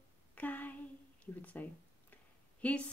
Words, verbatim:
guy, he would say. He's